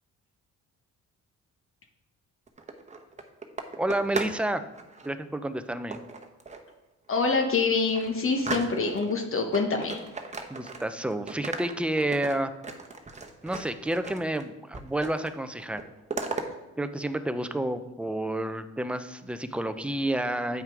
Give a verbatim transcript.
Hola Melissa, gracias por contestarme. Hola Kevin, sí, siempre, un gusto, cuéntame. Gustazo. Fíjate que, ah, no sé, quiero que me vuelvas a aconsejar. Creo que siempre te busco por temas de psicología